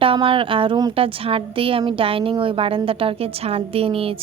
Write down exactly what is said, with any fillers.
ঘরটা আমার রুমটা ঝাঁট দিয়ে আমি ডাইনিং ওই বারান্দাটাকে ঝাঁট দিয়ে নিয়েছি।